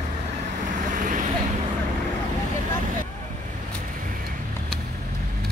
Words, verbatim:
(no speech)